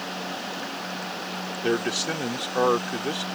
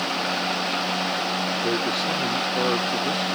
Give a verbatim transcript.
The descendants are to this